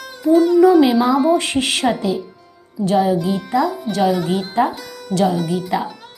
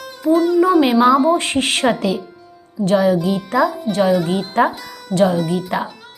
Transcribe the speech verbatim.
পুণ্যমেমাবশিষ্যতে। Joy Gita, Joy Gita, Joy Gita.